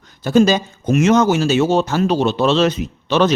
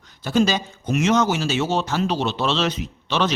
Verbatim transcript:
자, 근데 공유하고 있는데 요거 단독으로 떨어질 수, 떨어질